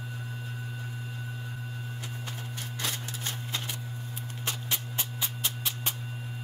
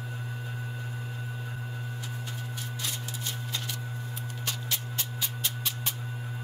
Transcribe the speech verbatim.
(no speech)